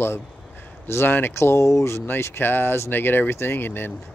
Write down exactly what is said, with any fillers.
uh, designer clothes and nice cars, and they get everything, and then